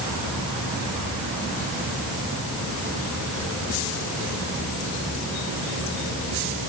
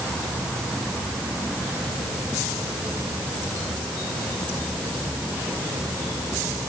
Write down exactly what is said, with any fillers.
(no speech)